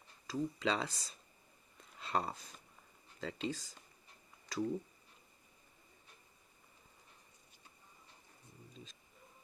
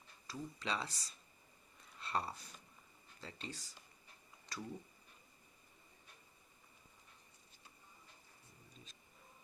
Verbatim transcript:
two plus half, that is two